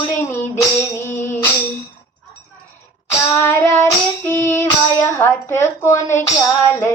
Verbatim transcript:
કુળની દેવી તારા રે સિવાય હાથ કોણ ખ્યાલ